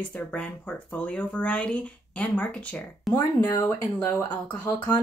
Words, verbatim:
their brand portfolio variety and market share. More no and low alcohol content